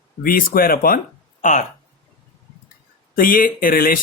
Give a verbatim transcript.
We square upon are. तो ये relation